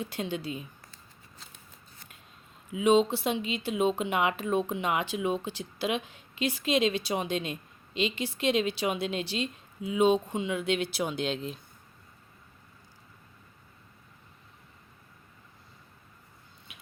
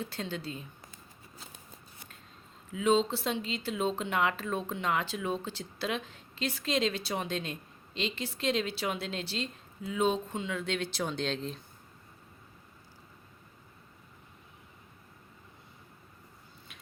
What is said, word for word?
ਥਿੰਦ ਦੀ। ਲੋਕ ਸੰਗੀਤ, ਲੋਕ ਨਾਟ, ਲੋਕ ਨਾਚ, ਲੋਕ ਚਿੱਤਰ ਕਿਸ ਘੇਰੇ ਵਿੱਚ ਆਉਂਦੇ ਨੇ? ਇਹ ਕਿਸ ਘੇਰੇ ਵਿੱਚ ਆਉਂਦੇ ਨੇ ਜੀ? ਲੋਕ ਹੁਨਰ ਦੇ ਵਿੱਚ ਆਉਂਦੇ ਹੈਗੇ।